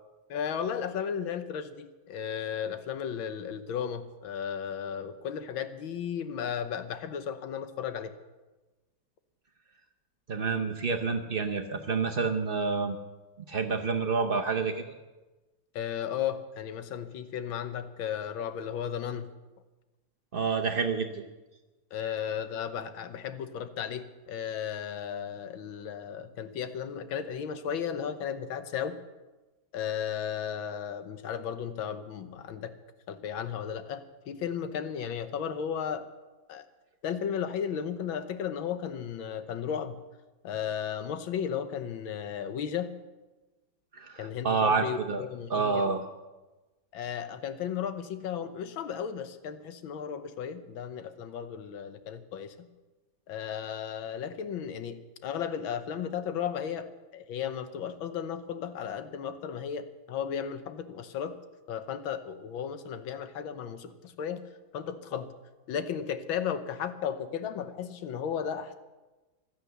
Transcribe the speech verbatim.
آه والله الافلام اللي هي التراجيدي، آه الافلام ال- ال- الدراما، آه كل الحاجات دي ما ب- بحب بصراحه ان انا اتفرج عليها. تمام. في افلام، يعني في افلام مثلا آه، بتحب افلام الرعب او حاجه زي كده؟ اه آه، يعني مثلا في فيلم عندك آه رعب اللي هو ذا نان. اه، ده حلو جدا. آه ده بح- بحبه، اتفرجت عليه. آه ال- كان في افلام كانت قديمه شويه اللي هو كانت بتاعت ساو. آه مش عارف برضو انت م- عندك خلفيه عنها ولا لا. في فيلم كان يعني يعتبر هو ده الفيلم الوحيد اللي ممكن افتكر ان هو كان كان رعب آه مصري، اللي هو كان آه ويجا. كان هند اه، صبري عارفه ده. وهشام ماجد. اه. آه كان فيلم رعب سيكا، هو مش رعب قوي بس كان تحس ان هو رعب شويه. ده من الافلام برضو اللي كانت كويسه. آه لكن يعني اغلب الافلام بتاعت الرعب هي هي ما بتبقاش قصدا انها تخضك على قد ما اكتر ما هي هو بيعمل حبه مؤثرات. ف- فانت وهو مثلا بيعمل حاجه مع الموسيقى التصويريه فانت بتتخض. لكن ككتابه وكحبكه وككده ما بحسش ان هو ده احسن